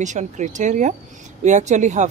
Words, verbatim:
Admission criteria. We actually have